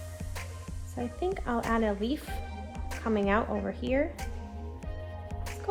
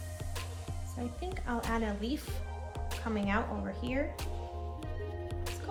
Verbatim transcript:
So I think I'll add a leaf coming out over here.